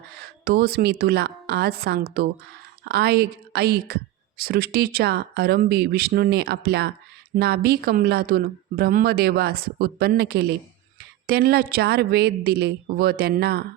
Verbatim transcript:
तोच मी तुला आज सांगतो. ऐक ऐक सृष्टीच्या आरंभी विष्णूने आपल्या नाभी कमलातून ब्रह्मदेवास उत्पन्न केले. त्यांना चार वेद दिले व त्यांना